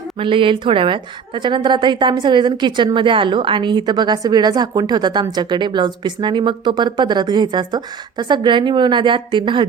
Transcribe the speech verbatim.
म्हणलं येईल थोड्या वेळात. त्याच्यानंतर आता इथं आम्ही सगळेजण किचनमध्ये आलो आणि इथं बघा असं विडा झाकून ठेवतात आमच्याकडे ब्लाऊज पीसनं आणि मग तो परत पदरात घ्यायचा असतो. तर सगळ्यांनी मिळून आधी आत्तींना हळदी